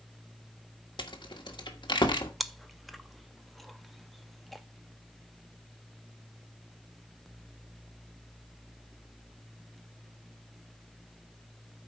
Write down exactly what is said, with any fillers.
(no speech)